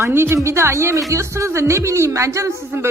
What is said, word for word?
Anneciğim bir daha yeme diyorsunuz da ne bileyim ben canım sizin böyle